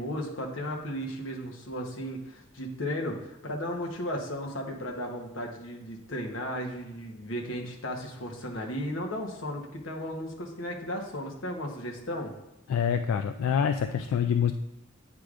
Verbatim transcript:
música, até uma playlist mesmo sua assim de treino, para dar uma motivação, sabe, para dar vontade de, de treinar, de, de ver que a gente está se esforçando ali e não dar um sono, porque tem algumas músicas que, né, que dá sono. Você tem alguma sugestão? É, cara, ah, essa questão aí de música